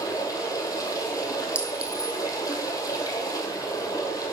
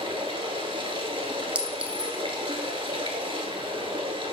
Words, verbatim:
(no speech)